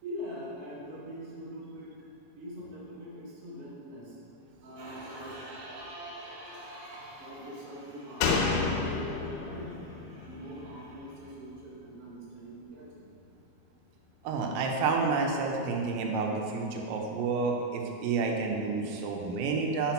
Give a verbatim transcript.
Yeah, and the being super quick piece of dopamine, it's so relentless. Uh, like like they suddenly fast forward to the present, and more often it's a future than I'm staring at it. Uh, I found myself thinking about the future of work if A I can do so many tasks.